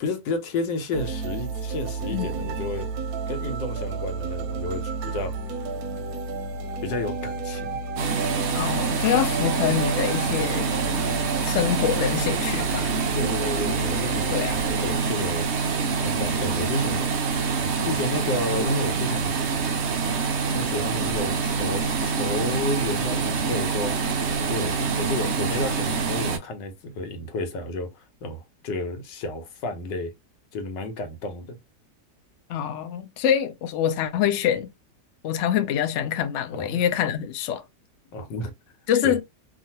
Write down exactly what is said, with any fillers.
比较比较贴近现实现实一点的，我就会跟运动相关的那种，我就会比较比较有感情。比较符合你的一些生活跟兴趣吧。对对对对对啊。这个是我很感动的，就是之前那个因为我是同学他们有球球员在隐退的时候，对，可是我我那段时间因为我看那整个隐退赛，我就哦这个小泛泪，觉得蛮感动的。哦，所以我我才会选，我才会比较喜欢看漫威，哦、因为看得很爽。哦。就是